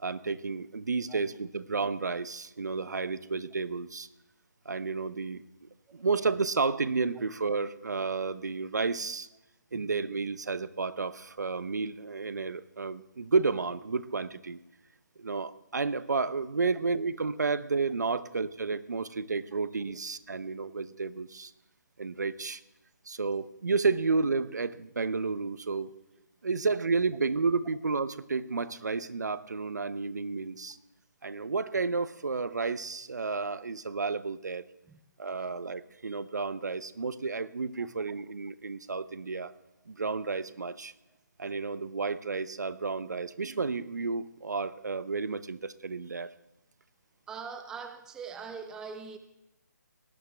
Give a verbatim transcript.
I'm taking these days with the brown rice, you know, the high rich vegetables, and you know the most of the South Indian prefer uh, the rice in their meals as a part of uh, meal in a, uh good amount, good quantity. You know, and apart, where where we compare the North culture, it mostly take rotis and you know vegetables in rich. So you said you lived at Bengaluru, so is that really Bengaluru people also take much rice in the afternoon and evening meals? And you know, what kind of uh, rice uh, is available there? Uh, like you know, brown rice. Mostly, I, we prefer in, in in South India brown rice much, and you know the white rice or brown rice. Which one you you are uh, very much interested in there? Uh, I would say I I